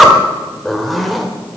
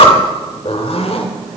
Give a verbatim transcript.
(no speech)